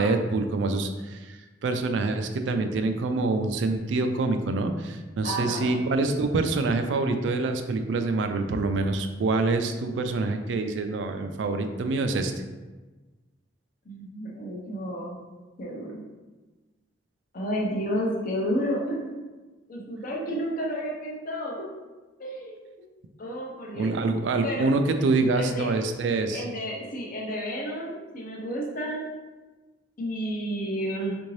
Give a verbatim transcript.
Deadpool, como esos personajes que también tienen como un sentido cómico, ¿no? No sé si, ¿cuál es tu personaje favorito de las películas de Marvel, por lo menos? ¿Cuál es tu personaje que dices, no, el favorito mío es este? Ay, no, qué duro. Ay, Dios, qué duro. Usted sabe que nunca lo había pensado. Oh, por Un, Dios. algo- al- Bueno, uno que tú el digas, no, de, este el es. de, sí, el de Venom, sí me gusta. Y